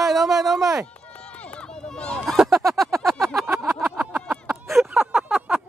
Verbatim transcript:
Não vai, não vai.